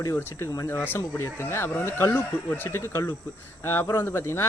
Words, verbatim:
பொடி ஒரு சிட்டுக்கு மஞ்சள் வசம்பு பொடி எடுத்துங்க. அப்புறம் வந்து கல்லுப்பு ஒரு சிட்டுக்கு கல்லுப்பு. அப்புறம் வந்து பார்த்திங்கன்னா